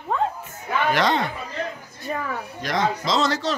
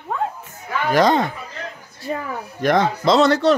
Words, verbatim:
What? Yeah. Yeah. Yeah. Vamos, Nicole.